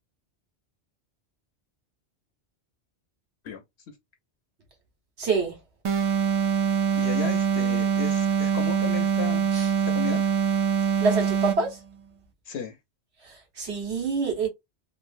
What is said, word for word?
Obvio. Sí. Y ella este, es, es común también esta, esta comida. ¿Las salchipapas? Sí. Sí, eh,